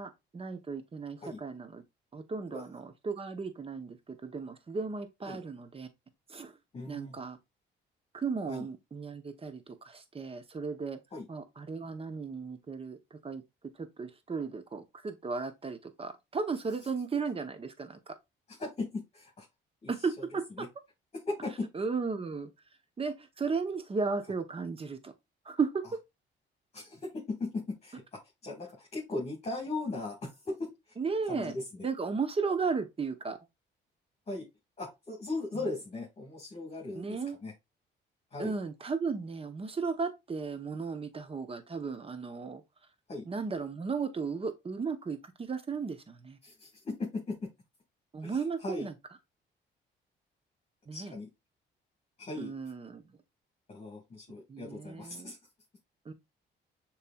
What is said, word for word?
がないといけない社はい。会なのほとんどあの人が歩いてないんですけど、でも自然はいっぱいあはい。るので、うーん。なんか雲をはい。見上げたりとかして、それで、はい。あ、あれは何に似てるとか言って、ちょっと一人でこうクスッと笑ったりとか、多分それと似てるんじゃないですか、なんか。はい。あ、一緒ですね。うーん。で、それに幸はい。せを感じると。あ。あ、じゃ、なんか結構似たようなね感じでえ、すね。なんか面白がるっていうか。はい。あ、そそうそうでうん。すね。面白がるですかね。ね。はい。うん、多分ね、面白がってものを見た方が多分あの、はい。なんだろう、物事をううまくいく気がするんでしょうね。思いません？なはい。んか。ね。確かに。はうーい。ん。ああ、面白い。ありがとうございまね。す。うん。